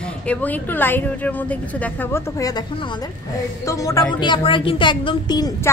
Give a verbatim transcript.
এবং একটু লাইট ওয়েটের মধ্যে কিছু দেখাবো। তো ভাইয়া দেখেন আমাদের, তো মোটামুটি আপনারা কিন্তু একদম তিন